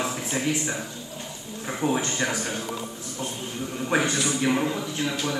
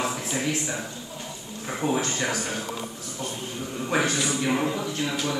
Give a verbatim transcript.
спеціаліста, враховуючи, ще раз кажу, виходячи з об'єму роботи, чи